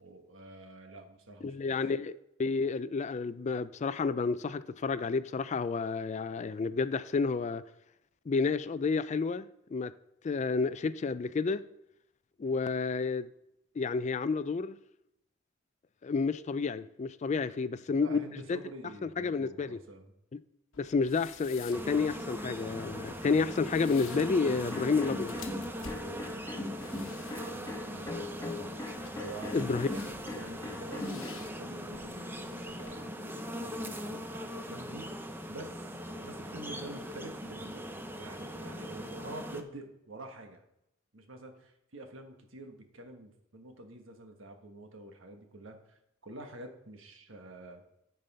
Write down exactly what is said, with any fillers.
آآ لأ بصراحة ما يعني شُفتوش. بي لأ ب بصراحة أنا بانصحك تتفرّج عليه بصراحة هو يع يعني بجد حسين هو بيناقش قضية حلوة ما اتناقشتش قبل كده، ويعني هي عاملة دور مش طبيعي، مش طبيعي فيه، بس م لأ هند مش ده ت صبري أحسن حاجة بالنسبة لي، مثلًا. بس مش ده أحسن يعني تاني أحسن حاجة، تاني أحسن حاجة بالنسبة لي إبراهيم الأبيض. إبراهيم بس بس الفيلم ده مختلف يعني وراه بجد وراه حاجة، مش مثلًا في أفلام كتير بتتكلم في النقطة دي زي مثلًا زي عبده موتة والحاجات دي كلّها، كلّها حاجات مش